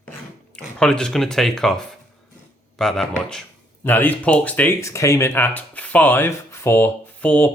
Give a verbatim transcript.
I'm probably just going to take off about that much. Now these pork steaks came in at five for four